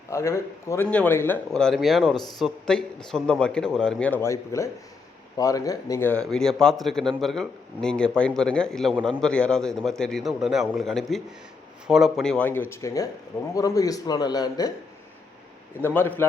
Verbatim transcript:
ஆகவே குறைஞ்ச விலையில் ஒரு அருமையான ஒரு சொத்தை சொந்தமாக்கிட ஒரு அருமையான வாய்ப்புகளை பாருங்கள். நீங்கள் வீடியோ பார்த்துருக்க நண்பர்கள் நீங்கள் பயன்பெறுங்க. இல்லை உங்கள் நண்பர் யாராவது இந்த மாதிரி தேடி இருந்தால் உடனே அவங்களுக்கு அனுப்பி ஃபாலோ பண்ணி வாங்கி வச்சுக்கோங்க. ரொம்ப ரொம்ப யூஸ்ஃபுல்லான லேண்டு. இந்த மாதிரி ஃப்ளாட்